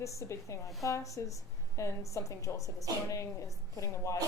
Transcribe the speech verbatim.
This is a big thing in my class, is, and something Joel said this morning, is putting the why